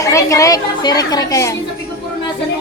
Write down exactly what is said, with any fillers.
Rek-rek, si rek-rek kaya.